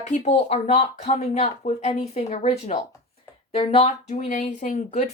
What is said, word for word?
people are not coming up with anything original. They're not doing anything good